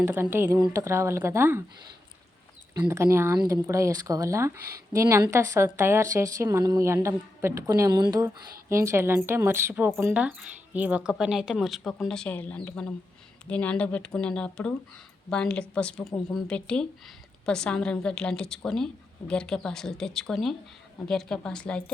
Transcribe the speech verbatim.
ఎందుకంటే ఇది ఉంటకు రావాలి కదా, అందుకని ఆముదం కూడా వేసుకోవాలా. దీన్ని అంతా తయారు చేసి మనము ఎండ పెట్టుకునే ముందు ఏం చేయాలంటే మర్చిపోకుండా ఈ ఒక్క పని అయితే మర్చిపోకుండా చేయాలండి. మనం దీన్ని ఎండ పెట్టుకునేటప్పుడు బాండ్లకి పసుపు కుంకుమ పెట్టి సాంబ్రాణి గట్లు అంటించుకొని గరికె పాసలు తెచ్చుకొని గరికె పాసలు అయితే